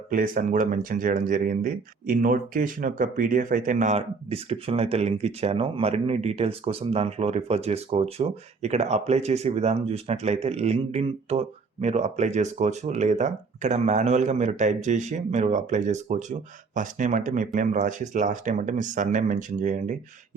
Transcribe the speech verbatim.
Place అని కూడా mention చేయడం జరిగింది. ఈ నోటిఫికేషన్ యొక్క పీడిఎఫ్ అయితే నా డిస్క్రిప్షన్లో అయితే లింక్ ఇచ్చాను. మరిన్ని డీటెయిల్స్ కోసం దాంట్లో రిఫర్ చేసుకోవచ్చు. ఇక్కడ అప్లై చేసే విధానం చూసినట్లయితే లింక్డ్ఇన్తో మీరు అప్లై చేసుకోవచ్చు, లేదా ఇక్కడ మాన్యువల్గా మీరు టైప్ చేసి మీరు అప్లై చేసుకోవచ్చు. ఫస్ట్ నేమ్ అంటే మీ నేమ్ రాసి లాస్ట్ నేమ్ అంటే మీ సర్ నేమ్ మెన్షన్ చేయండి.